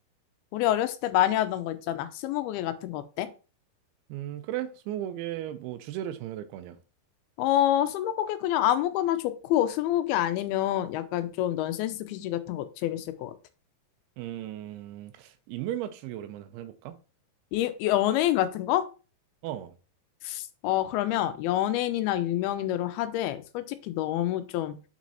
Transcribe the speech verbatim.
우리 어렸을 때 많이 하던 거 있잖아. 스무고개 같은 거 어때? 음, 그래. 스무고개 뭐 주제를 정해야 될 거 아니야. 어, 스무고개 그냥 아무거나 좋고, 스무고개 아니면 약간 좀 넌센스 퀴즈 같은 거 재밌을 것 같아. 음, 인물 맞추기 오랜만에 한번 해볼까? 이, 이 연예인 같은 거? 어, 어, 그러면 연예인이나 유명인으로 하되, 솔직히 너무 좀